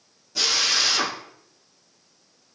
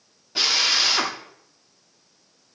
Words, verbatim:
(no speech)